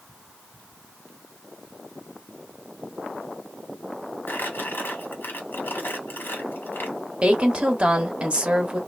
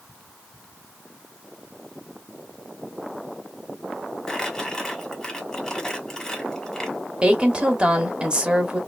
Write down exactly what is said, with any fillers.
Bake until done and serve with